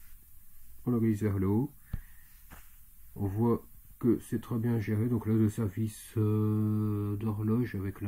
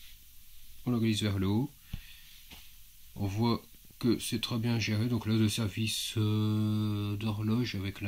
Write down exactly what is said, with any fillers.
On localise vers le haut. On voit que c'est très bien géré. Donc là, de service euh, d'horloge avec la